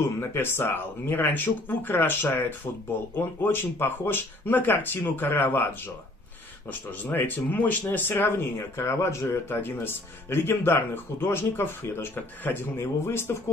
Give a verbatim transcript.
написал: Миранчук украшает футбол. Он очень похож на картину Караваджо. Ну что ж, знаете, мощное сравнение. Караваджо — это один из легендарных художников. Я даже как-то ходил на его выставку.